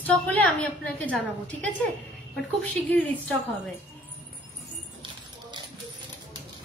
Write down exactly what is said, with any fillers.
Stock হলে আমি আপনাকে জানাবো, ঠিক আছে? বাট খুব শিগগিরই রিস্টক হবে।